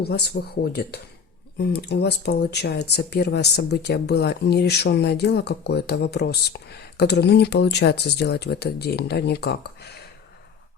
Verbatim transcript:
у вас выходит? У вас получается, первое событие было нерешенное дело какое-то, вопрос, который, ну, не получается сделать в этот день, да, никак.